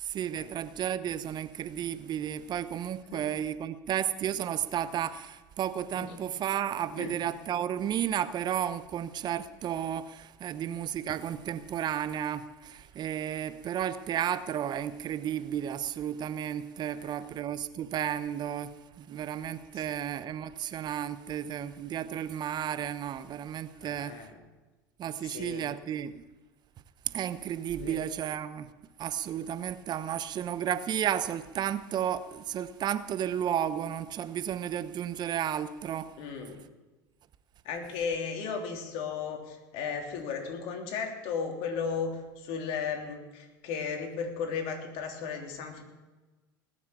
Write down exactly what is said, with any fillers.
Sì, le tragedie sono incredibili, poi comunque i contesti, io sono stata poco tempo fa a vedere a Taormina però un concerto eh, di musica contemporanea. Eh, però il teatro è incredibile, assolutamente, proprio stupendo, veramente emozionante, se- dietro il mare, no, veramente la Sì, Sicilia sì, è incredibile, sì. cioè assolutamente ha una scenografia soltanto, soltanto del luogo, non c'è bisogno di aggiungere altro. Mm. Anche io ho visto, eh, figurati, un concerto, quello sul, ehm, che ripercorreva tutta la storia di San